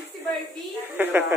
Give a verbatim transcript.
Si Barbie.